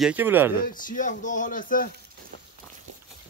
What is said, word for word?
Yeki bulardi. Siyah xudo xolasa